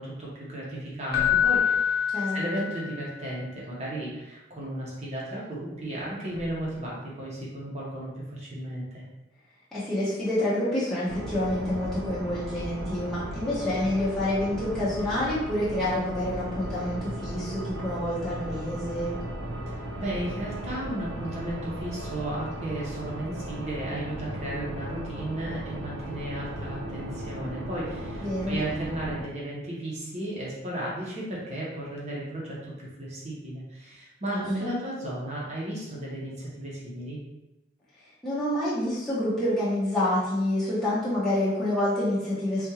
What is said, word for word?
Molto più gratificante. Poi se Certo. l'evento è divertente, magari con una sfida tra gruppi, anche i meno motivati poi si coinvolgono più facilmente. Eh sì, le sfide tra gruppi sono effettivamente molto coinvolgenti, ma invece è meglio fare eventi occasionali oppure creare magari un appuntamento fisso, tipo una volta al mese? Beh, in realtà un appuntamento fisso, anche solo mensile, aiuta a creare una routine e mantiene alta l'attenzione. Poi puoi Vero. alternare degli eventi fissi e sporadici perché può rendere il progetto più flessibile. Ma nella Giusto. tua zona hai visto delle iniziative simili? Non ho mai visto gruppi organizzati, soltanto magari alcune volte iniziative